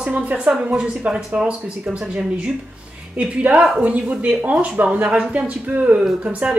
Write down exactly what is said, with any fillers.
forcément de faire ça, mais moi je sais par expérience que c'est comme ça que j'aime les jupes. Et puis là, au niveau des hanches, bah, on a rajouté un petit peu euh, comme ça avec